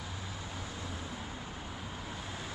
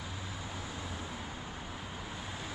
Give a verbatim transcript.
(no speech)